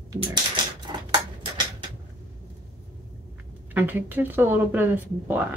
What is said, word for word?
There. I take just a little bit of this black.